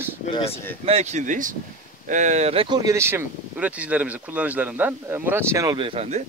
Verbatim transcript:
bölgesi. Evet. Mevkiindeyiz. Ee, rekor gelişim üreticilerimizi, kullanıcılarından e, Murat Şenol Beyefendi.